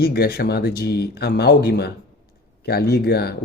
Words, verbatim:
liga chamada de amálgama, que é a liga